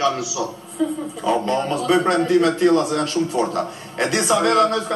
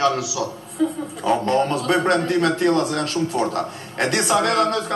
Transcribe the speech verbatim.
Sot. O, po, mos bëj premtime të tilla se janë shumë të forta. E di sa vera